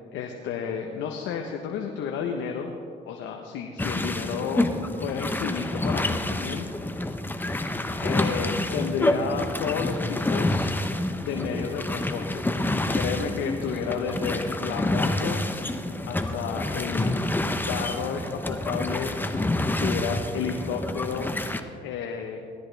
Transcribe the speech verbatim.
Este, no sé, siento que si tuviera dinero, o sea, sí, si el dinero fuera infinito para siempre, eh, tendría todos los tipos de medios de transporte. Créeme que tuviera desde la moto hasta el carro descapotable, tuviera helicóptero,